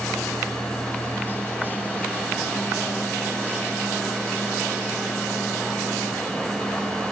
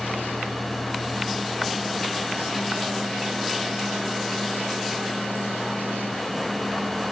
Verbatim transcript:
(no speech)